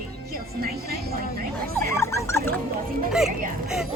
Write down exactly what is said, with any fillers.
It's ninety-nine point nine percent.